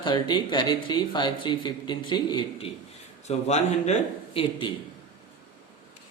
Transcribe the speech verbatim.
thirty, carry three, five, three, fifteen, three, eighty. So one hundred eighty.